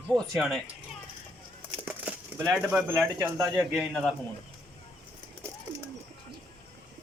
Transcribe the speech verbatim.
ਬਹੁਤ ਸਿਆਣੇ ਬਲੱਡ ਬਾਈ ਬਲੱਡ ਚੱਲਦਾ ਜੇ ਅੱਗੇ ਇਹਨਾਂ ਦਾ ਫੋਨ